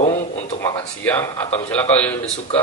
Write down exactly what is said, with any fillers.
untuk makan siang, atau misalnya kalau lebih suka